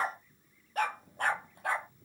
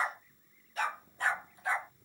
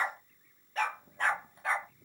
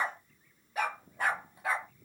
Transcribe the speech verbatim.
(no speech)